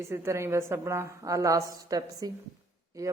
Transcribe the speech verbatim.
ਇਸੇ ਤਰ੍ਹਾਂ ਹੀ ਬਸ ਆਪਣਾ ਆ ਲਾਸਟ ਸਟੈਪ ਸੀ।